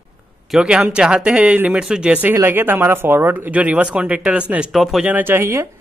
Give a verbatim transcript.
क्योंकि हम चाहते हैं ये लिमिट स्विच जैसे ही लगे तो हमारा फॉरवर्ड जो रिवर्स कॉन्टेक्टर है उसने स्टॉप हो जाना चाहिए